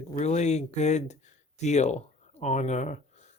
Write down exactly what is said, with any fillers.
really good deal on a